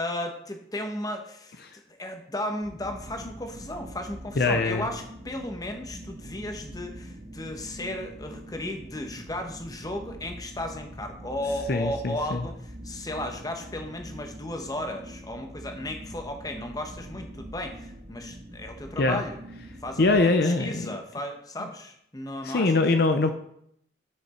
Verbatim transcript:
Uh, tipo, tem uma... É, dá-me, dá-me, faz-me confusão, faz-me confusão. Yeah, yeah. Eu acho que pelo menos tu devias de, de ser requerido de jogares o jogo em que estás em cargo. Ou, sim, ou, sim, ou algo, sei lá, jogares pelo menos umas duas horas. Ou uma coisa, nem que for, ok, não gostas muito, tudo bem, mas é o teu trabalho. Yeah. Faz yeah, uma yeah, pesquisa, yeah. Faz, sabes? Não, não sim, e não, e não, não,